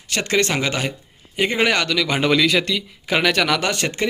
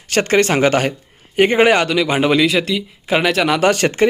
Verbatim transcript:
शेतकरी सांगत आहेत. एकीकडे आधुनिक भांडवली शेती करण्याच्या नादात शेतकरी